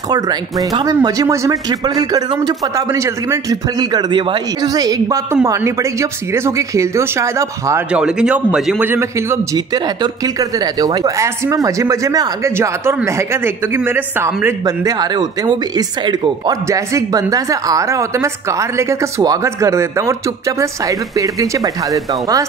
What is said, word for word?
Squad rank में, जहाँ मैं मजे मजे में ट्रिपल किल कर देता हूँ, मुझे पता भी नहीं चलता कि मैंने ट्रिपल किल कर दिया भाई। उसे एक बात तो माननी पड़ेगी, जब सीरियस होकर खेलते हो शायद आप हार जाओ, लेकिन जब आप मजे मजे में खेलते हो आप जीतते रहते हो और किल करते रहते हो भाई। तो ऐसे में मजे मजे में आगे जाता और मैं क्या देखता हूँ कि मेरे सामने बंदे आ रहे होते हैं, वो भी इस साइड को, और जैसे एक बंदा ऐसे आ रहा होता है मैं स्कार लेकर इसका स्वागत कर देता हूँ और चुपचाप से साइड में पेड़ के नीचे बैठा देता हूँ।